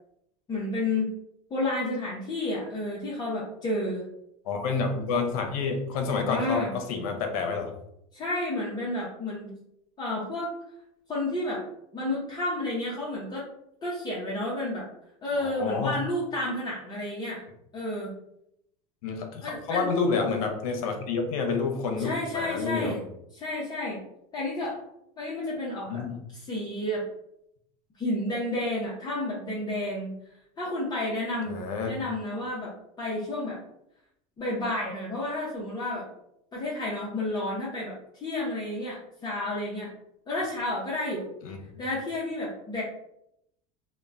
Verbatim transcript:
เหมือนเป็นโบราณสถานที่อ่ะเออที่เขาแบบเจออ๋อเป็นแบบโบราณสถานที่คนสมัยก่อนอ่เขาเอาาสีมาแปะๆไว้เหรอใช่เหมือนเป็นแบบเหมือนเอ่อพวกคนที่แบบมนุษย์ถ้ำอะไรเงี้ยเขาเหมือนก็ก็เขียนไว้เนาะว่าเป็นแบบเอออ๋เหมือนวาดอรูปตามผนังอะไรเงี้ยเอออืมเขาเขาเขาอันอัน วาดเป็นรูปเลยอะเหมือนแบบในสารคดีเนี่ยเป็นรูปคนรูใช่ปหมาใช่ใช่รูปแมวใช่ใช่แต่อันนี้จะอันนี้มันจะเป็นออกแบบอืมสีแบบหินแดงๆอ่ะถ้ำแบบแดงๆถ้าคุณไปแนะนอ่ำแนะานำนะว่าแบบไปช่วงแบบบ่ายๆหน่อยเพราะว่าถ้าสมมติว่าแบบประเทศไทยเนาะมันร้อนถ้าไปแบบเที่ยงอะไรเงี้ยเช้าอะไรเงี้ยแล้วถ้าเช้าอะก็ได้อยู่อืมแต่ถ้าเที่ยงนี่แบบแดด